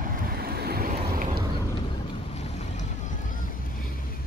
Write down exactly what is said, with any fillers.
(no speech)